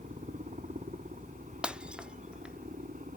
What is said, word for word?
(no speech)